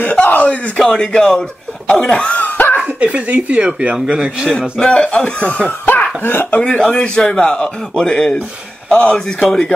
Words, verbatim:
Oh, this is comedy gold. I'm gonna. If it's Ethiopia, I'm gonna shit myself. No, I'm, I'm gonna. I'm gonna show him out what it is. Oh, this is comedy gold.